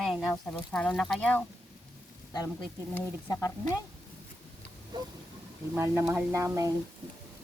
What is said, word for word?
Ay, nausalo-salo na kayo. Alam ko ito mahilig sa karne. Oh, mahal na mahal namin.